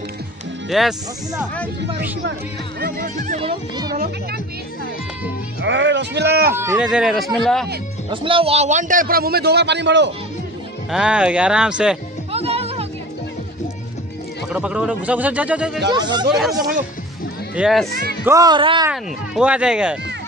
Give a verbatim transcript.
Yes. रसमिला धीरे धीरे रसमिला रसमिला one time पूरा मुंह में दो बार पानी भरो। हाँ आराम से पकड़ो पकड़ो घुसा घुसा जा जा जा। यस गो रन वो आ जाएगा।